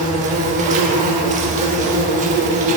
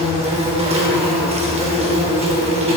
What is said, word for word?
(no speech)